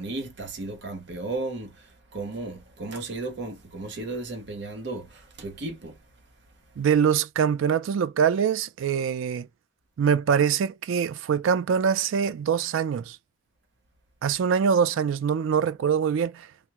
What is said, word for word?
ha sido campeón, cómo, cómo, se ha ido, cómo se ha ido desempeñando tu equipo. De los campeonatos locales, eh, me parece que fue campeón hace dos años. Hace un año o dos años, no, no recuerdo muy bien,